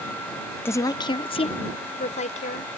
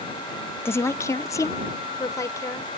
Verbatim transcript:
Does he like carrots yet? Replied Kara.